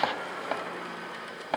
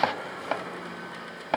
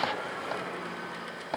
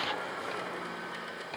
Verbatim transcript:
(no speech)